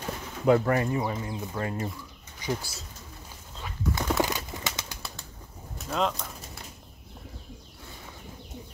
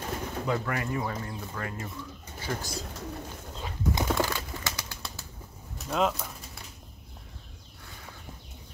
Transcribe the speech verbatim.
By brand new, I mean the brand new chicks. No.